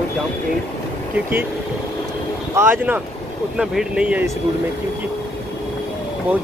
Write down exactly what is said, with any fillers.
जाम eight, क्योंकि आज ना उतना भीड़ नहीं है इस रूट में, क्योंकि